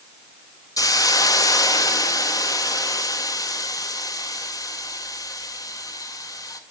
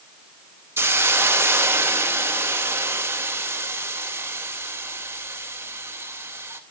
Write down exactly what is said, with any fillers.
(no speech)